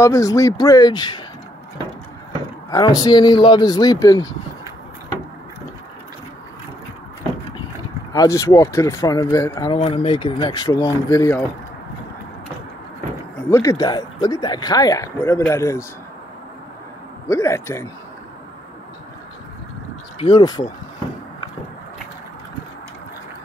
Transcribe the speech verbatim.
Love is Leap Bridge. I don't see any Love is Leaping. I'll just walk to the front of it. I don't want to make it an extra long video. Look at that. Look at that kayak, whatever that is. Look at that thing. It's beautiful.